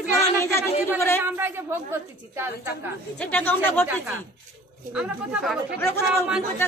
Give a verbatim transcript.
নিয়ে যাচ্ছি চুরি করে, আমরা যে ভোগ করতেছি টাকা, সে টাকা আমরা ভর্তিছি, আমরা কোথাও